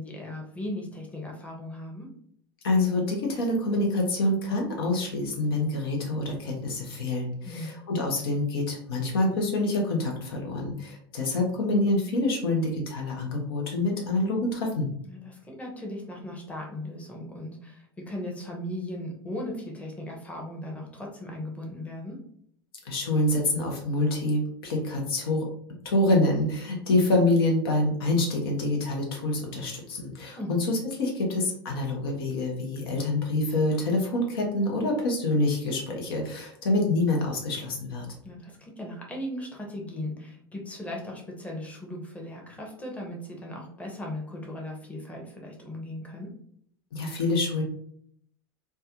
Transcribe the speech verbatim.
die eher wenig Technikerfahrung haben? Also digitale Kommunikation kann ausschließen, wenn Geräte oder Kenntnisse fehlen. Mhm. Und außerdem geht manchmal persönlicher Kontakt verloren. Deshalb kombinieren viele Schulen digitale Angebote mit analogen Treffen. Ja, das klingt natürlich nach einer starken Lösung. Und wie können jetzt Familien ohne viel Technikerfahrung dann auch trotzdem eingebunden werden? Schulen setzen auf Multiplikatorinnen, die Familien beim Einstieg in digitale Tools unterstützen. Und Mhm. zusätzlich gibt es analoge Wege wie Elternbriefe, Telefonketten oder persönliche Gespräche, damit niemand ausgeschlossen wird. Ja, das klingt ja nach einigen Strategien. Gibt es vielleicht auch spezielle Schulung für Lehrkräfte, damit sie dann auch besser mit kultureller Vielfalt vielleicht umgehen können? Ja, viele Schulen